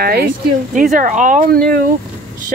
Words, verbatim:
Thank you. These are all new